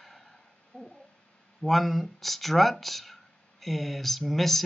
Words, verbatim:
one strut is missing